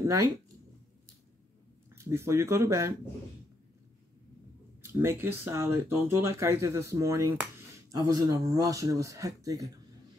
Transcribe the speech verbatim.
night, before you go to bed, make your salad. Don't do like I did this morning. I was in a rush and it was hectic.